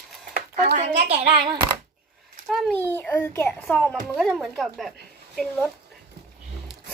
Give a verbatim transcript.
ก็คือแกะแกะได้นะก็มีเออแกะซองมันมันก็จะเหมือนกับแบบเป็นรถ